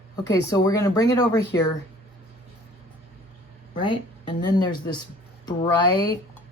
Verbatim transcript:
Okay, so we're going to bring it over here, right? And then there's this bright